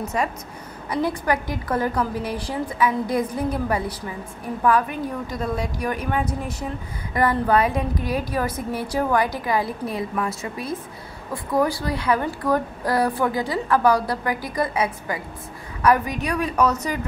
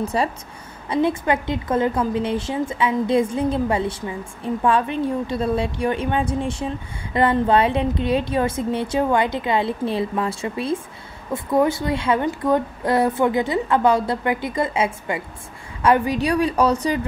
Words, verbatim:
concepts, unexpected color combinations, and dazzling embellishments, empowering you to the let your imagination run wild and create your signature white acrylic nail masterpiece. Of course, we haven't got, uh, forgotten about the practical aspects. Our video will also